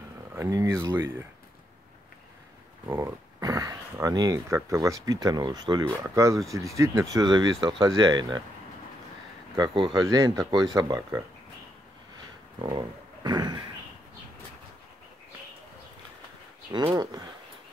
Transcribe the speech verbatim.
они не злые. Вот. Они как-то воспитаны, что ли. Оказывается, действительно все зависит от хозяина. Какой хозяин, такой и собака. Вот. Ну,